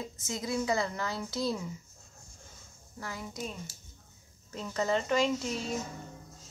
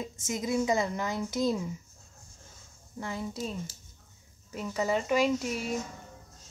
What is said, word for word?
sea green color nineteen, nineteen, pink color twenty.